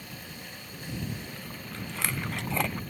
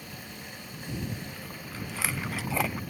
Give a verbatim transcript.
(no speech)